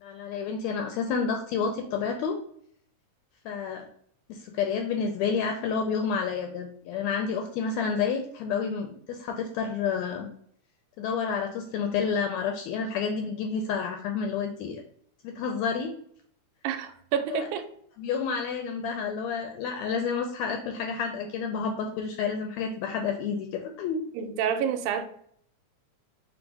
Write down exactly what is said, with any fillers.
لا لا لا يا بنتي، انا اساسا ضغطي واطي بطبيعته. فالسكريات بالنسبه لي عارفه اللي هو بيغمى عليا بجد. يعني انا عندي اختي مثلا زيك بتحب قوي تصحى تفطر، آه، تدور على توست نوتيلا معرفش ايه. انا الحاجات دي بتجيب لي صرع، فاهمه اللي هو انت انت بتهزري. اللي هو بيغمى عليا جنبها، اللي هو لا لازم اصحى اكل حاجه حادقه كده، بهبط كل شويه لازم حاجه تبقى حادقه في ايدي كده. انت تعرفي ان ساعات